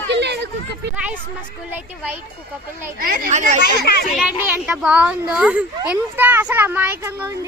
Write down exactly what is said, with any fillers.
పిల్లల కుక్క పిల్ల రైస్ మా స్కూల్ అయితే వైట్ కుక్క పిల్ల అయితే చూడండి ఎంత బాగుందో, ఎంత అసలు అమాయకంగా ఉంది.